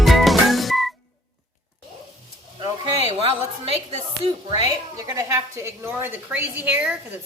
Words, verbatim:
Okay, well, let's make this soup, right? You're going to have to ignore the crazy hair because it's